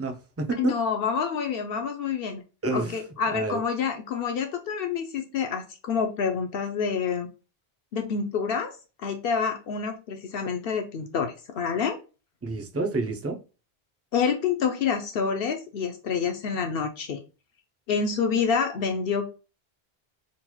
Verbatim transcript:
No. No, vamos muy bien, vamos muy bien. Okey, a A ver, ver. como ya como ya tú también me hiciste así como preguntas de de pinturas, ahí te va una precisamente de pintores, ¿órale? Listo, estoy listo. Él pintó girasoles y estrellas en la noche. En su vida vendió